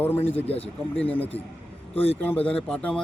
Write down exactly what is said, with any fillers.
ગવર્મેન્ટની જગ્યા છે, કંપનીને નથી, તો એ કારણ બધાને પાટામાં